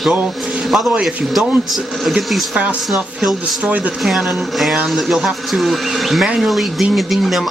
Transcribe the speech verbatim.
Go. By the way, if you don't get these fast enough, he'll destroy the cannon, and you'll have to manually ding-a-ding them